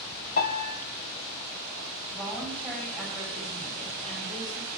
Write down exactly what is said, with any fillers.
Voluntary effort is needed, and this is